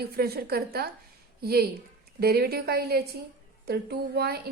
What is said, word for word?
Differentiate करता येईल. Derivative काय लिहायची तर टू वाय